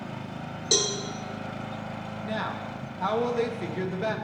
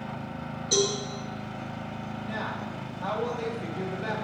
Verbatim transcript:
Now, how will they figure the back?